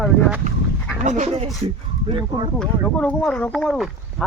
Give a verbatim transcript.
नको नको नको नको मारू नको मारू